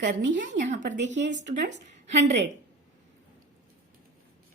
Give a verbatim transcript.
करनी है। यहाँ पर देखिए स्टूडेंट्स, हंड्रेड